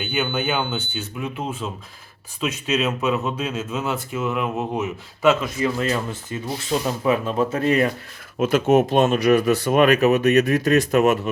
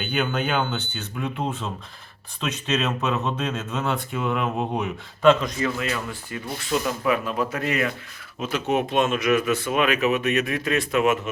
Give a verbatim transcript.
Є в наявності з блютузом сто чотири ампер години, дванадцять кілограмів вагою. Також є в наявності двохсот амперна батарея отакого плану джі ес ді Solar, яка видає дві тисячі триста ватт годин.